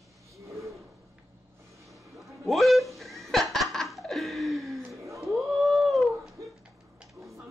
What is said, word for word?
Ui. uh.